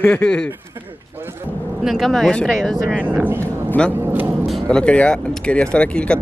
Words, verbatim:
Nunca me habían traído ese reloj. ¿No? Solo quería, quería estar aquí